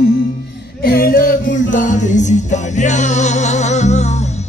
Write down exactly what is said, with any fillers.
et le boulevard des Italiens.